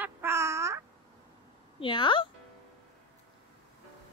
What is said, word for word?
Yeah?